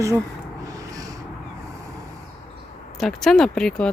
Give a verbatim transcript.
Так, це, наприклад,